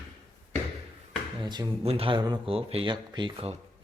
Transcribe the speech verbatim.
네, 지금 문 다 열어놓고 베이약 베이크아웃